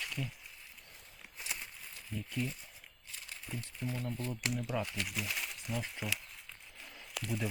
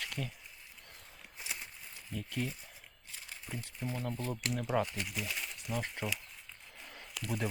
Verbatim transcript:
такі, які, в принципі, можна було б і не брати, якби знав, що буде